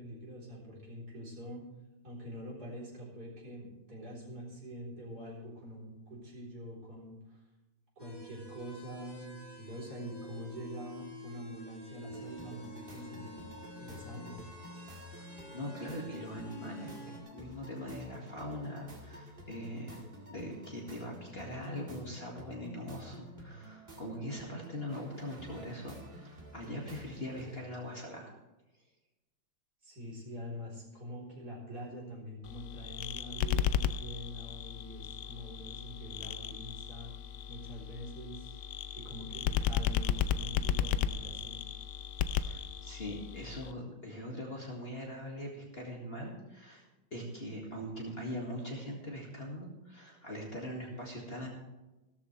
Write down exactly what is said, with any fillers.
peligrosa porque incluso, aunque no lo parezca, puede que tengas un accidente o algo con un cuchillo o con cualquier cosa filosa y cómo llega una ambulancia a la selva muy difícil de saber. No, claro, es que los animales, no de manera fauna, eh, de que te va a picar algo, un sapo venenoso. Como que esa parte no me gusta mucho, por eso allá preferiría pescar en agua salada. Sí, sí, además como que la playa también como trae una vida llena y es como bueno sentir la brisa muchas veces y como que te calma mucho así. Sí, eso es otra cosa muy agradable de pescar en el mar, es que aunque haya mucha gente pescando, al estar en un espacio tan